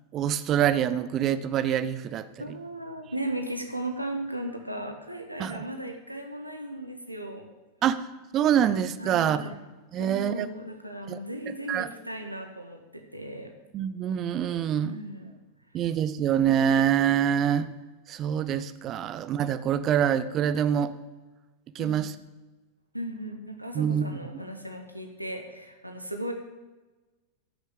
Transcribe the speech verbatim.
オーストラリアのグレートバリアリーフだったり。ね、メキシコのカンクンとか、海外はあ、まだ一回もないんですよ。あ、そうなんですか。ええ、そう、だからぜひぜひ行きたいなと思ってて。うんうんうん。はい。いいですよね。そうですか。まだこれからいくらでも行けます。うんうん。なんか、あさこさんのおうん。話も聞いて、あの、すごい